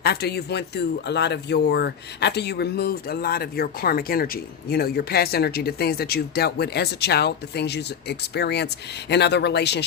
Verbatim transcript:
after you've went through a lot of your, after you removed a lot of your karmic energy, you know, your past energy, the things that you've dealt with as a child, the things you've experienced in other relationships,